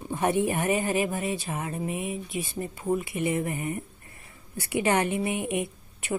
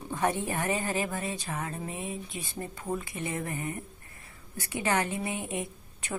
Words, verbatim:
हरी हरे हरे भरे झाड़ में जिसमें फूल खिले हुए हैं, उसकी डाली में एक